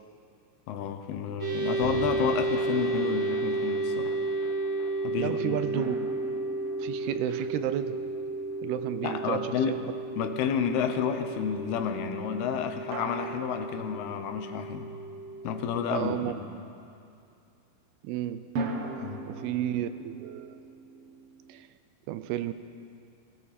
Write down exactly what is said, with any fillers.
اه فيلم يعتبر ده يعتبر اخر فيلم حلو لمورجان فريمان الصراحه. لا وفي مفيش برضه في ك- في كده رضا اللي هو كان بيه لا انا تلات شخصيات. بتكلم بتكلم ان ده اخر واحد في الزمن، يعني هو ده اخر حاجه عملها حلوه، بعد كده ما ما عملش حاجه حلوه. نعم في ده قبله اه ممكن. كمان. امم وفي كان فيلم